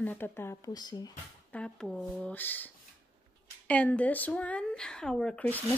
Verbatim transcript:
natatapos eh. Tapos, and this one, our Christmas